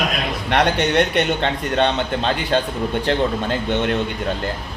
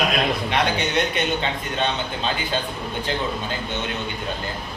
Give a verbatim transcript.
ನಾಲ್ಕೈದು ವೇದಿಕೆಯಲ್ಲೂ ಕಾಣಿಸಿದ್ರ ಮತ್ತೆ ಮಾಜಿ ಶಾಸಕರು ಬಚ್ಚೇಗೌಡರು ಮನೆಗೆ ಬೇವರೆ ಹೋಗಿದ್ರಲ್ಲೇ